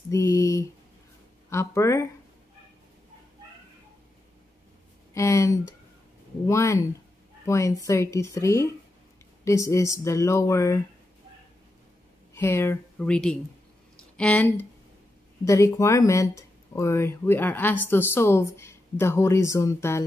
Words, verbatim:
the upper and one point three three. This is the lower hair reading. And the requirement, or we are asked to solve the horizontal